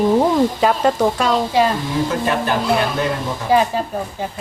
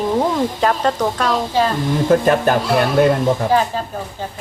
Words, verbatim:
งุ้มจับแต่ตัวเก่าจ้ะเพิ่นจับจากแขนเลยมันบ่ครับจ้าจับจาก